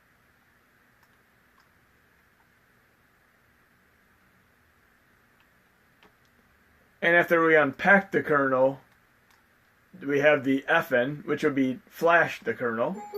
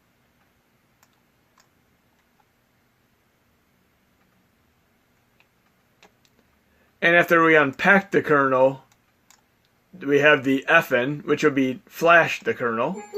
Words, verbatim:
And after we unpack the kernel, we have the F N, which will be flash the kernel.